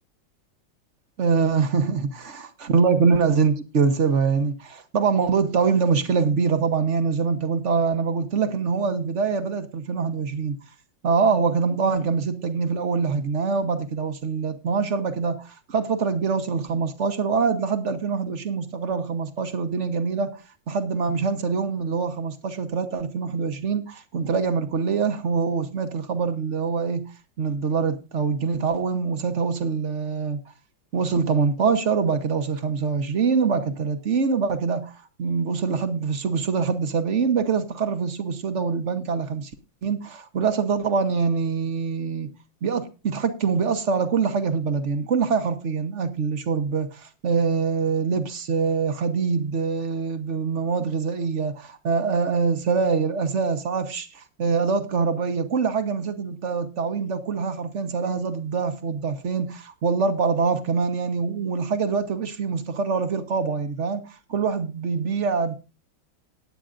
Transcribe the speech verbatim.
آه، والله كلنا عايزين نبكي ونسيبها يعني. طبعا موضوع التعويم ده مشكله كبيره طبعا، يعني زي ما انت قلت. آه، انا قلت لك ان هو البدايه بدات في ألفين وواحد وعشرين. اه هو كده طبعا كان ب ستة جنيه في الاول لحقناه، وبعد كده وصل ل اتناشر، بعد كده خد فتره كبيره وصل ل خمستاشر، وقعد لحد ألفين وواحد وعشرين مستقر على خمستاشر والدنيا جميله. لحد ما مش هنسى اليوم اللي هو خمستاشر تلاتة ألفين وواحد وعشرين، كنت راجع من الكليه و- وسمعت الخبر اللي هو ايه، ان الدولار او الجنيه اتعوم، وساعتها وصل آه، وصل تمنتاشر، وبعد كده وصل خمسة وعشرين، وبعد كده تلاتين، وبعد كده وصل لحد في السوق السوداء لحد سبعين، بعد كده استقر في السوق السوداء والبنك على خمسين. وللاسف ده طبعا يعني بيأ- بيتحكم وبيأثر على كل حاجة في البلد، يعني كل حاجة حرفيا، أكل شرب، آه، لبس، آه، حديد، آه، مواد غذائية، آه، آه، آه، سراير، أساس، عفش، آه، أدوات كهربائية. كل حاجة من ساعة الت- التعويم ده، كل حاجة حرفيا سعرها زاد الضعف والضعفين ولا اربع اضعاف كمان يعني. والحاجه دلوقتي مبقاش فيه مستقره ولا فيه رقابه، يعني فاهم، كل واحد بيبيع.